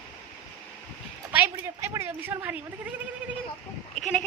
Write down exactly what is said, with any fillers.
পায়ে পড়ে যাও, পায়ে পড়ে যাও, ভীষণ ভারী। দেখে দেখে দেখে দেখে এখানে